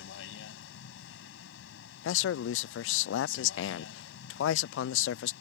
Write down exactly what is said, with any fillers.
Master Lucifer slapped his hand twice upon the surface